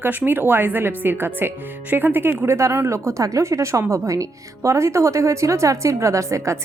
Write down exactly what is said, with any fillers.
কাশ্মীর ও আইজেল এফসির কাছে। সেখান থেকে ঘুরে দাঁড়ানোর লক্ষ্য থাকলেও সেটা সম্ভব হয়নি। পরাজিত হতে হয়েছিল চার্চিল ব্রাদার্সের কাছে।